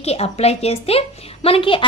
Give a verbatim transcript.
కి అప్లై చేస్తే మనకి